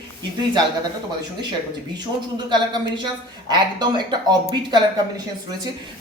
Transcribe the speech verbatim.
কিন্তু এই জাল গাঁদাটা তোমাদের সঙ্গে শেয়ার করছি। ভীষণ সুন্দর কালার কম্বিনেশন, একদম একটা অফবিট কালার কম্বিনেশন রয়েছে।